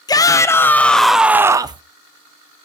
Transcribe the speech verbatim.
Get off!